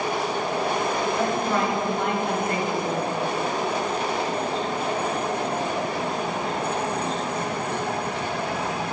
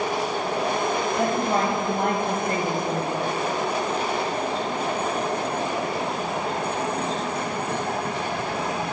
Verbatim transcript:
Second right, the bypass area is over.